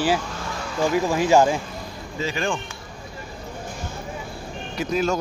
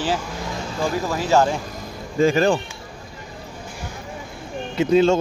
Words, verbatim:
तो अभी तो वहीं जा रहे हैं, देख रहे हो कितने लोग